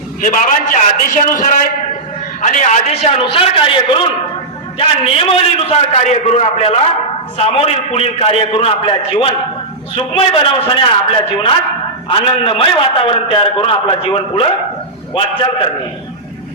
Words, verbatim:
हे बाबांच्या आदेशानुसार आहेत आणि आदेशानुसार कार्य करून त्या नियमावलीनुसार कार्य करून आपल्याला सामोरील पुढील कार्य करून आपल्या जीवन सुखमय बनवण्याने आपल्या जीवनात आनंदमय वातावरण तयार करून आपला जीवन पुढे वाटचाल करणे.